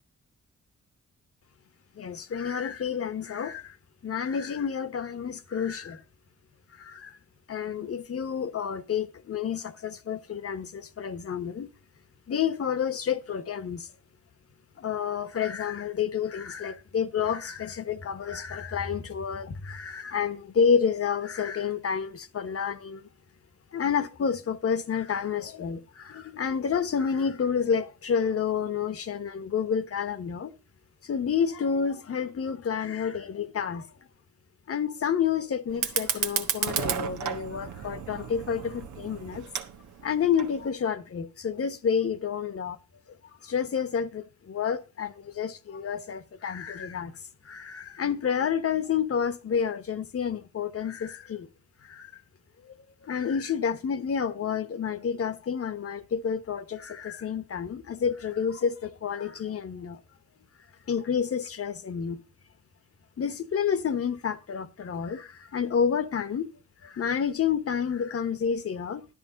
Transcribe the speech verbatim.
Yes, when you're a freelancer, managing your time is crucial. And if you uh, take many successful freelancers, for example, they follow strict routines. Uh, for example, they do things like they block specific hours for client work and they reserve certain times for learning and, of course, for personal time as well. And there are so many tools like Trello, Notion, and Google Calendar. So, these tools help you plan your daily tasks. And some use techniques like you know Pomodoro where you work for twenty-five to fifteen minutes and then you take a short break. So this way you don't uh, stress yourself with work and you just give yourself a time to relax. And prioritizing tasks by urgency and importance is key. And you should definitely avoid multitasking on multiple projects at the same time as it reduces the quality and uh, increases stress in you. Discipline is the main factor after all, and over time, managing time becomes easier